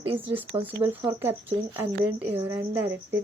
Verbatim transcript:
is responsible for capturing ambient air and directly